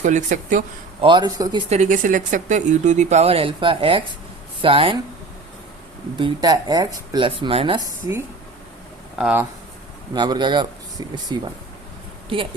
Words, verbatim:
को लिख सकते हो। और इसको किस तरीके से लिख सकते हो, ई to the power alpha x sign beta x plus minus सी यहाँ पर क्या सी वन, ठीक है।